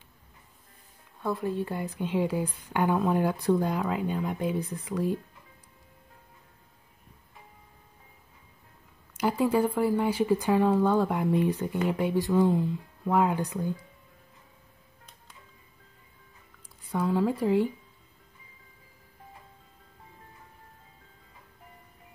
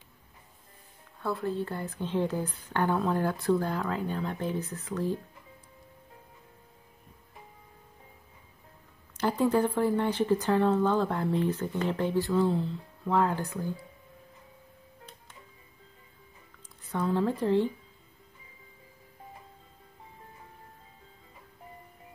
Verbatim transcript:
Hopefully you guys can hear this. I don't want it up too loud right now. My baby's asleep. I think that's really nice. You could turn on lullaby music in your baby's room wirelessly. Song number three.